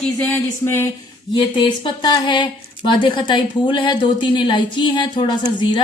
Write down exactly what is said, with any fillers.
चीज़ें हैं जिसमें ये तेज पत्ता है, बादे खताई फूल है, दो तीन इलायची है, थोड़ा सा जीरा